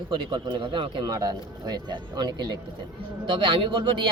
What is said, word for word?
পরিকল্পনাভাবে আমাকে মারা হয়েছে আর অনেকে লিখতেছেন। তবে আমি বলবো